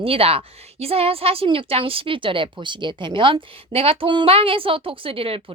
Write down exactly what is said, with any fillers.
입니다. 이사야 사십육 장 십일 절에 보시게 되면 내가 동방에서 독수리를 부르